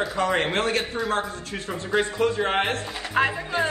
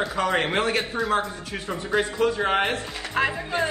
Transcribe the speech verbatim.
coloring, and we only get three markers to choose from. So Grace, close your eyes. Eyes are closed.